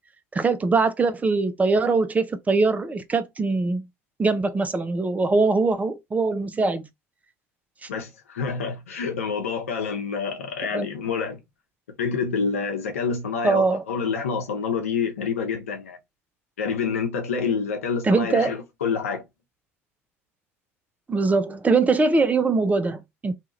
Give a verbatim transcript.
تخيل تبقى قاعد كده في الطيارة وشايف الطيار الكابتن جنبك مثلا، وهو هو هو هو والمساعد. بس الموضوع فعلا آه، يعني مرعب. فكرة الذكاء الاصطناعي أو اه التطور اللي احنا وصلنا له دي غريبة جدا يعني. غريب إن أنت تلاقي الذكاء طب الاصطناعي داخل انت في كل حاجة. بالظبط، طب انت شايف ايه عيوب الموضوع ده؟ انت